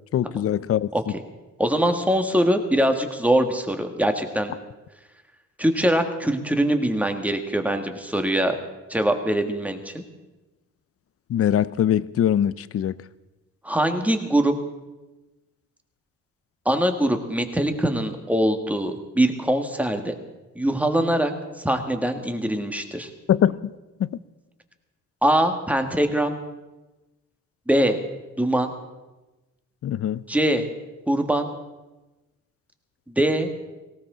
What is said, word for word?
Çok Tamam. güzel kalsın. Okey. O zaman son soru birazcık zor bir soru. Gerçekten Türkçe rock kültürünü bilmen gerekiyor bence bu soruya cevap verebilmen için. Merakla bekliyorum ne çıkacak. Hangi grup ana grup Metallica'nın olduğu bir konserde yuhalanarak sahneden indirilmiştir? A. Pentagram, B. Duman, Hı hı. C. Kurban, D.